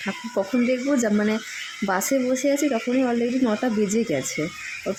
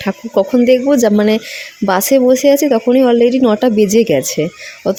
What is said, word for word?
ঠাকুর কখন দেখবো, যা মানে বাসে বসে আছি তখনই অলরেডি নটা বেজে গেছে। অত